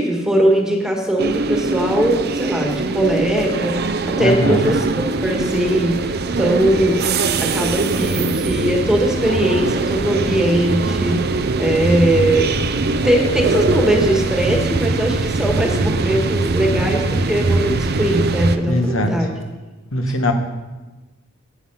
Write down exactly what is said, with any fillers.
foram indicação do pessoal, sei lá, de colega, até professor, então acaba que, que é toda a experiência, todo o ambiente, é, tem, tem seus momentos de estresse, mas eu acho que são mais momentos legais do que momentos ruins, né, na faculdade. No final.